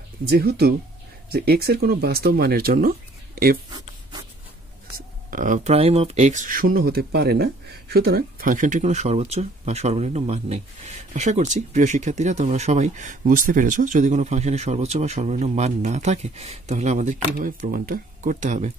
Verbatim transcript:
যেহেতু যে x এর কোনো বাস্তব মানের জন্য f প্রাইম অফ x শূন্য হতে পারে না, সুতরাং ফাংশনটির কোনো সর্বোচ্চ বা সর্বনিম্ন মান নেই। আশা করছি প্রিয় শিক্ষার্থীরা তোমরা সবাই বুঝতে পেরেছো, যদি কোনো ফাংশনের সর্বোচ্চ বা সর্বনিম্ন মান না থাকে তাহলে আমাদের কিভাবে প্রমাণটা করতে হবে।